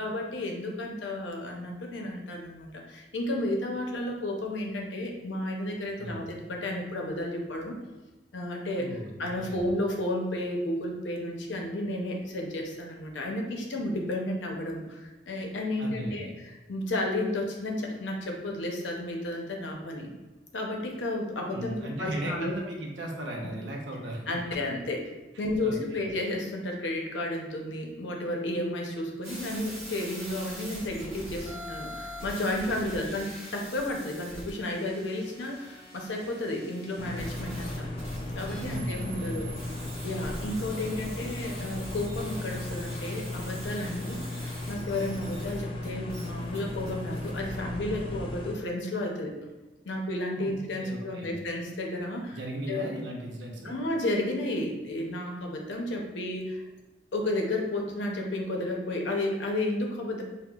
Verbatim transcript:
కాబట్టి ఎందుకంత అన్నట్టు నేనంటాననమాట. ఇంకా మిగతా వాటిలల్లో కోపం ఏంటంటే, మా ఆయన దగ్గరైతే ఆ! రాదు. ఎందుకంటే ఆయనెప్పుడు అబద్ధాలు చెప్పడు. ఆహ్, అంటే ఓహ్! ఆయన ఫోన్‌లో ఫోన్‌పే, గూగుల్ పే నుంచి అన్నీ నేనే సెట్ చేస్తాననమాట. ఆయనకిష్టం డిపెండెంట్ అవ్వడం. ఆహ్, ఆయనేంటంటే అదేలెండి. సాలరీ ఇంతొచ్చిందని చె నాకు చెప్పి వదిలేస్తారు. మిగతాదంతా నా పని. కాబట్టి ఇంకా అబద్ధం హ్మ్. అంటే చెప్పాల్సిన హెడేకంతా ఆలోచన మీకిచ్చేస్తారాయన రిలాక్స్ అవుతారు. అంతే. అంతే. నేను చూసి ఓకే. పే చేసేస్తుంటారు. క్రెడిట్ కార్డ్ ఎంతుంది, వాటెవర్ ఈఎంఐస్ చూసుకొని దాన్ని సేవింగ్‌లో అని సెట్ ఇచ్చేస్తుంటాను. మా జాయింట్ ఫ్యామిలీ కదా! కానీ తక్కువే పడతది కంట్రిబ్యూషన్ ఐదు, ఐదు వేలు ఇచ్చినా మస్తయిపోతది ఇంట్లో మేనేజ్‌మెంట్ అంతా. కాబట్టి అంతేముండదు. యాహ్! ఇంకోటేంటంటే ఆహ్, కోపం ఎక్కడొస్తదంటే అబద్దాలని నాకెవరైనా అబద్దాలు చెప్తే మామూలుగా కోపం రాదు. అది ఫ్యామిలీలో ఎక్కువ అవ్వదు. ఫ్రెండ్స్‌లో అయితది. నాకు ఇలాంటి ఓకే. ఇన్సిడెంట్స్ కూడా ఓకే. ఉన్నాయి ఫ్రెండ్స్ దగ్గర. జరిగినియా ఎవరైనా ఇలాంటి ఇన్సిడెంట్స్? ఆ! జరిగినయి. ఎ నాకు అబద్ధం చెప్పి, ఒక దగ్గర పోతున్నా అని చెప్పి, ఇంకో దగ్గర పోయి అది అది ఎందుకు అబద్ధం